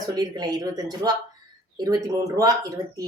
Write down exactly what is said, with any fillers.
சொல்லியிருக்கேன் இருபத்தஞ்சு ரூபா இருபத்தி மூணு ரூபா இருபத்தி